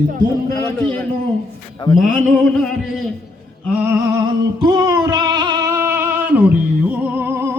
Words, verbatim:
তোমরা যেন মানো না রে আল কোরআন রে ও